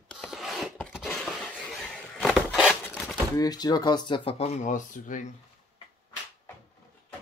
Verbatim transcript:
Richtig locker aus der Verpackung rauszukriegen.